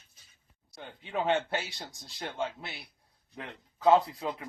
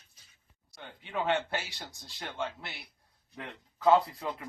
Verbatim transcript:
So if you don't have patience and shit like me, the coffee filter